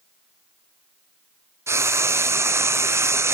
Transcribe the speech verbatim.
(no speech)